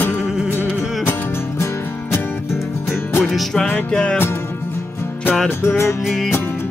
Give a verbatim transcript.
And when you strike out, try to hurt me,